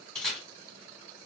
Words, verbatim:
(no speech)